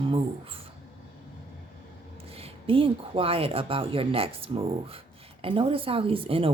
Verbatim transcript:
move. Being quiet about your next move. And notice how he's in a